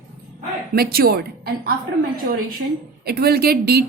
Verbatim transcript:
matured, and after maturation it will get detailed